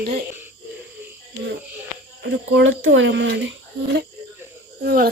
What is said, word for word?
ഒരു കുളത്ത് പോലെ നമ്മളാണ് ഇങ്ങനെ വളർത്തുന്നത്.